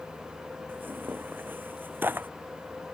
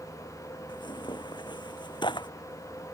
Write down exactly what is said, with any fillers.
(no speech)